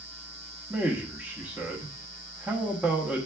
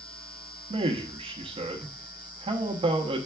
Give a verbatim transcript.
"Major," she said, "how about a